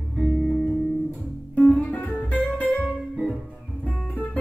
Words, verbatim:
(no speech)